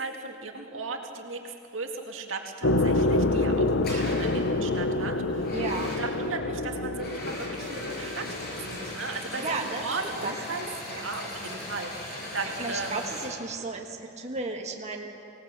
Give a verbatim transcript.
halt von ihrem Ort die nächstgrößere Stadt tatsächlich, die ja auch eine Innenstadt hat. Ja. Und da wundert mich, dass man sich nicht mal wirklich für eine Stadt ist. Ne? Also bei ja, diesem Ort, das heißt, ja, auf jeden Fall. Dann, vielleicht äh, braucht es sich nicht so ins Getümmel. Ich meine,